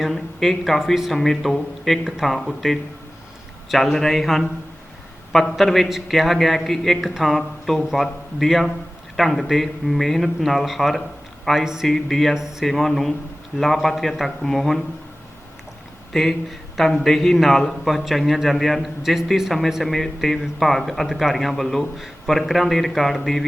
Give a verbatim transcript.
ਹਨ। ਇਹ ਕਾਫੀ ਸਮੇਂ ਤੋਂ ਇੱਕ ਥਾਂ ਉੱਤੇ ਚੱਲ ਰਹੇ ਹਨ। ਪੱਤਰ ਵਿੱਚ ਕਿਹਾ ਗਿਆ ਕਿ ਇੱਕ ਥਾਂ ਤੋਂ ਵਧੀਆ ਢੰਗ ਦੇ ਮਿਹਨਤ ਨਾਲ ਹਰ ਆਈ ਸੀ ਡੀ ਐਸ ਸੇਵਾ ਨੂੰ ਲਾਭਪਾਤਰੀਆਂ ਤੱਕ ਮੁਹੱਈਆ ਤੇ ਤਨਦੇਹੀ ਨਾਲ ਪਹੁੰਚਾਈਆਂ ਜਾਂਦੀਆਂ ਹਨ, ਜਿਸ ਦੀ ਸਮੇਂ ਸਮੇਂ 'ਤੇ ਵਿਭਾਗ ਅਧਿਕਾਰੀਆਂ ਵੱਲੋਂ ਵਰਕਰਾਂ ਦੇ ਰਿਕਾਰਡ ਦੀ ਵੀ